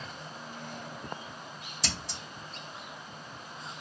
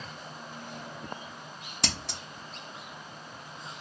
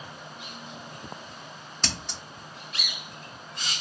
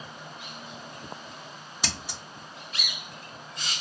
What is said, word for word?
(no speech)